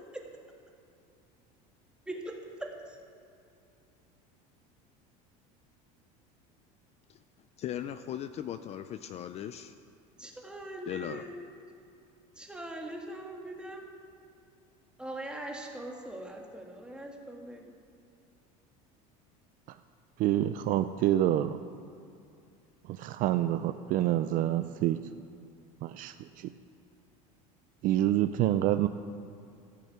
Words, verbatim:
ترن خودت با تعارف چالش. دلارم چالش هم میدم آقای اشکان صحبت کنه. آقای اشکان بگو. ببین خانم دلارم خنده ها به نظرم فکر مشکوکی. دیروز تو انقدر